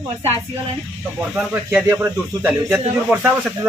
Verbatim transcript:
ବର୍ଷା ଆସିଗଲାଣି ତ ବର୍ତ୍ତମାନ ଖିଆ ଦିଆ ପରେ ଜୋରସୋର ଚାଲିବ ଯେତେ ଜୋର ବର୍ଷା ହବ ସେତେ